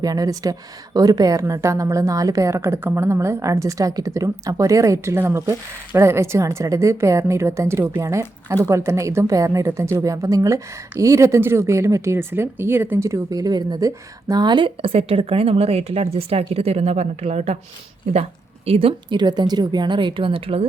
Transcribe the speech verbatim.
രൂപയാണ് ഒരു സ്റ്റെ ഒരു പെയറിന് കേട്ടോ. നമ്മൾ നാല് പെയറൊക്കെ എടുക്കുമ്പോൾ നമ്മൾ അഡ്ജസ്റ്റ് ആക്കിയിട്ട് തരും. അപ്പോൾ ഒരേ റേറ്റിൽ നമുക്ക് ഇവിടെ വെച്ച് കാണിച്ചിട്ടുണ്ട്. ഇത് പെയറിന് ഇരുപത്തഞ്ച് രൂപയാണ്. അതുപോലെ തന്നെ ഇതും പെയറിന് ഇരുപത്തഞ്ച് രൂപയാണ്. അപ്പോൾ നിങ്ങൾ ഈ ഇരുപത്തഞ്ച് രൂപയിൽ മെറ്റീരിയൽസിൽ ഈ ഇരുപത്തഞ്ച് രൂപയിൽ വരുന്നത് നാല് സെറ്റ് എടുക്കുകയാണെങ്കിൽ നമ്മൾ റേറ്റിൽ അഡ്ജസ്റ്റ് ആക്കിയിട്ട് തരുമെന്നാണ് പറഞ്ഞിട്ടുള്ളത് കേട്ടോ. ഇതാ ഇതും ഇരുപത്തഞ്ച് രൂപയാണ് റേറ്റ് വന്നിട്ടുള്ളത്.